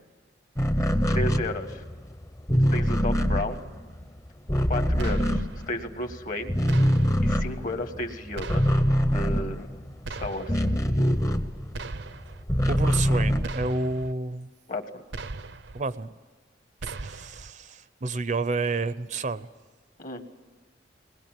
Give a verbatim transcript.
treze euros. Tens o Doc Brown. quatro euros. Tens o Bruce Wayne. E cinco euros tens o Yoda de Star Wars. O Bruce Wayne é o... Batman. O Batman. Mas o Yoda é muito sábio. Hum.